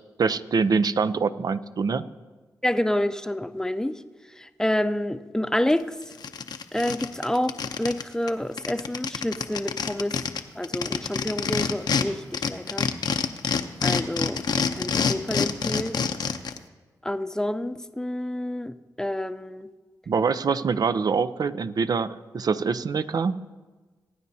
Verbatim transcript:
Das, den, den Standort meinst du, ne? Ja, genau, den Standort meine ich. Ähm, Im Alex äh, gibt es auch leckeres Essen, Schnitzel mit Pommes, also und Champignonsauce, richtig lecker. Also, kann ich auf jeden Fall empfehlen. Ansonsten, ähm, Aber weißt du, was mir gerade so auffällt? Entweder ist das Essen lecker